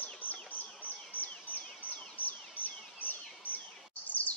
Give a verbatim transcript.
(no speech)